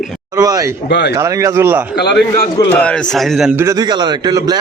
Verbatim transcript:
ভাই ভাই colouring rasgulla colouring rasgulla আরে সাইজ দেন দুইটা দুই কালার একটা হলো ব্ল্যাক